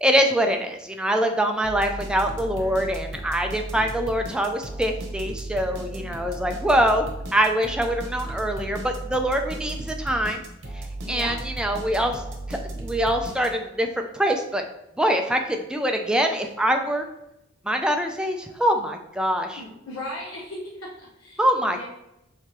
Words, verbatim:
it is what it is. You know, I lived all my life without the Lord, and I didn't find the Lord till I was fifty. So, you know, I was like, whoa, I wish I would have known earlier. But the Lord redeems the time. And, you know, we all we all started a different place. But, boy, if I could do it again, if I were my daughter's age, oh, my gosh. Right? Oh, my